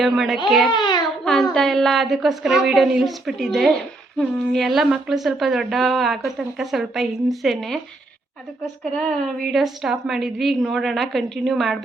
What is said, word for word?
ಮಾಡೋಕ್ಕೆ ಅಂತ ಎಲ್ಲ ಅದಕ್ಕೋಸ್ಕರ ವಿಡಿಯೋ ನಿಲ್ಲಿಸ್ಬಿಟ್ಟಿದೆ. ಎಲ್ಲ ಮಕ್ಕಳು ಸ್ವಲ್ಪ ದೊಡ್ಡ ಆಗೋ ತನಕ ಸ್ವಲ್ಪ ಹಿಂಸೆನೇ, ಅದಕ್ಕೋಸ್ಕರ ವಿಡಿಯೋ ಸ್ಟಾಪ್ ಮಾಡಿದ್ವಿ. ಈಗ ನೋಡೋಣ, ಕಂಟಿನ್ಯೂ ಮಾಡಬೇಕು.